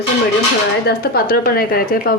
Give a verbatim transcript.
असं मीडियम ठेवणार आहे, जास्त पातळ पण नाही करायचं आहे.